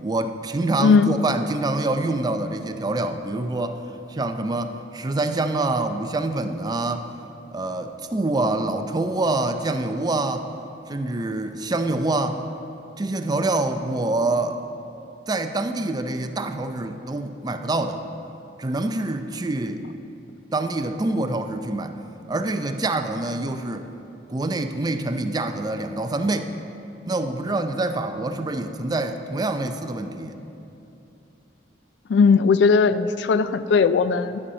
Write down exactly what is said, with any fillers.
我平常做饭经常要用到的这些调料，比如说像什么十三香啊、五香粉啊、呃醋啊、老抽啊、酱油啊，甚至香油啊，这些调料我在当地的这些大超市都买不到的，只能是去当地的中国超市去买，而这个价格呢又是国内同类产品价格的两到三倍。那我不知道你在法国是不是也存在同样类似的问题？嗯，我觉得你说的很对，我们